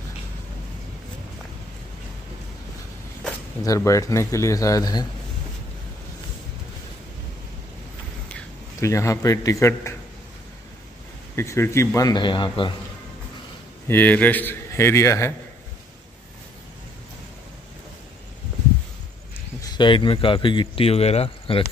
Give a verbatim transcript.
इधर बैठने के लिए शायद है, तो यहाँ पे टिकट की खिड़की बंद है। यहाँ पर ये रेस्ट एरिया है। इस साइड में काफ़ी गिट्टी वगैरह रखी